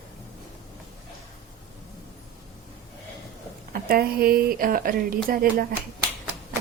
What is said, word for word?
आता हे रेडी झालेलं आहे.